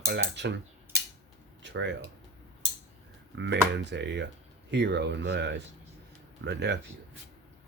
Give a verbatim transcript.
Appalachian Trail. Man's a uh, hero in my eyes. My nephew.